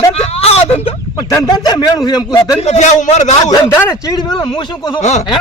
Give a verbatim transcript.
ધંધા ધંધા મેળું છે એમ ધંધા ને ચીડ મેળો હું શું કહું છું